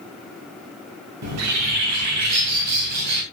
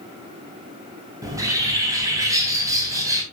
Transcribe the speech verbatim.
(no speech)